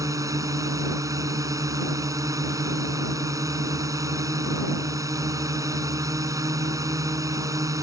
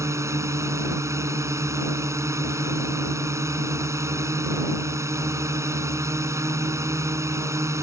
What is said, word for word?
(no speech)